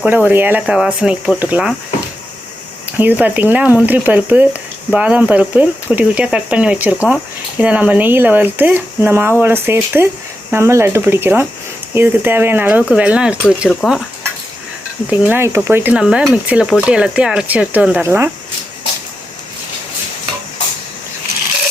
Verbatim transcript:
கூட ஒரு ஏலக்காய் வாசனைக்கு போட்டுக்கலாம். இது பார்த்திங்கன்னா முந்திரி பருப்பு, பாதாம் பருப்பு குட்டி குட்டியாக கட் பண்ணி வச்சுருக்கோம். இதை நம்ம நெய்யில் வறுத்து இந்த மாவோடு சேர்த்து நம்ம லட்டு பிடிக்கிறோம். இதுக்கு தேவையான அளவுக்கு வெல்லம் எடுத்து வச்சுருக்கோம். பார்த்திங்களா, இப்போ போயிட்டு நம்ம மிக்சியில் போட்டு எல்லாத்தையும் அரைச்சி எடுத்து வந்துடலாம்.